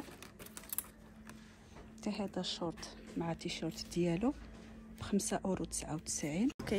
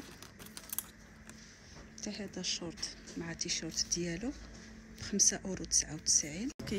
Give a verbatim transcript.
هذا شورت مع تيشورت ديالو بخمسة اورو تسعة وتسعين.